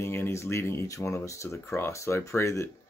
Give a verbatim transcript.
and he's leading each one of us to the cross. So I pray that